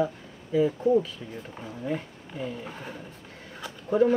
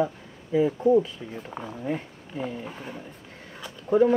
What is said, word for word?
えー、後期というところのね、えー、車です。これも